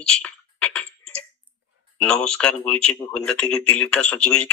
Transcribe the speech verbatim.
নমস্কার গুরুজি, হলদা থেকে দিলীপ দাস।